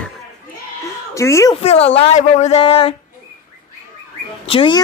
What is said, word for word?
Do you feel alive over there? Do you?